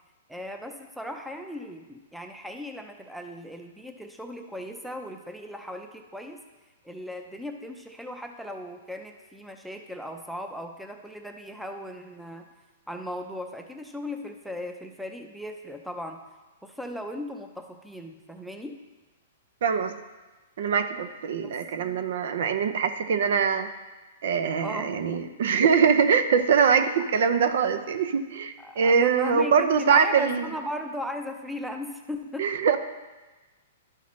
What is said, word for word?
آه، بس بصراحة يعني يعني حقيقي لما تبقى ال- البيئة الشغل كويسة والفريق اللي حواليكي كويس، ال- الدنيا بتمشي حلوة. حتى لو كانت في مشاكل أو صعاب أو كده، كل ده بيهون آه، على الموضوع. فأكيد الشغل في الف... في الفريق بيفرق طبعا، خصوصا لو انتوا متفقين. فاهماني؟ فاهمة قصدك. انا معاكي برضه في بس الكلام ده، مع مع ان انت حسيت ان انا آه اه يعني بس انا معاكي في الكلام ده خالص يعني. انا آه، فاهمك، وبرضه انت ساعة معايا بس ال... انا برضو عايزة فريلانس.